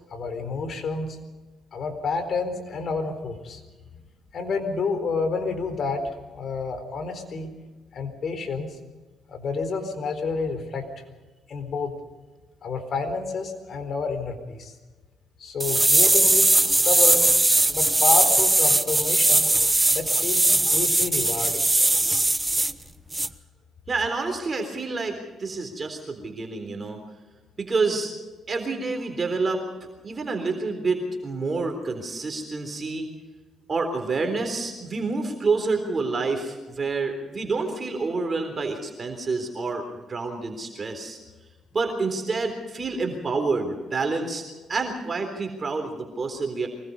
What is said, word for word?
our emotions, our patterns, and our hopes. And when do uh, when we do that, uh, honesty and patience, uh, the results naturally reflect in both our finances and our inner peace. So creating this stubborn but powerful transformation that feels deeply rewarding. Yeah, and honestly, I feel like this is just the beginning, you know, because every day we develop even a little bit more consistency or awareness, we move closer to a life where we don't feel overwhelmed by expenses or drowned in stress, but instead feel empowered, balanced, and quietly proud of the person we are